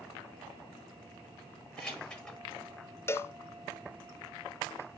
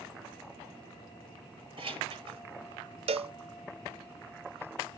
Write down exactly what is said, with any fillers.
(no speech)